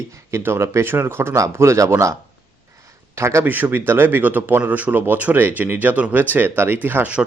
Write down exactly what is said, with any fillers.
কিন্তু আমরা পেছনের ঘটনা ভুলে যাব না। ঢাকা বিশ্ববিদ্যালয়ে বিগত পনেরো ষোলো বছরে যে নির্যাতন হয়েছে তার ইতিহাস